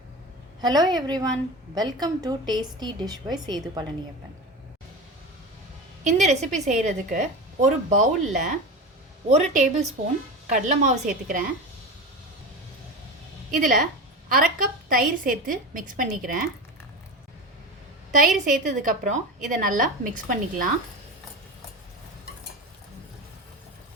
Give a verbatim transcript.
Hello everyone, welcome to Tasty Dish by Sethu Palaniyappan. இந்த recipe செய்கிறதுக்கு ஒரு பவுலில் ஒரு டேபிள் ஸ்பூன் கடலை மாவு சேர்த்துக்கிறேன். இதில் அரை கப் தயிர் சேர்த்து மிக்ஸ் பண்ணிக்கிறேன். தயிர் சேர்த்ததுக்கப்புறம் இதை நல்லா மிக்ஸ் பண்ணிக்கலாம்.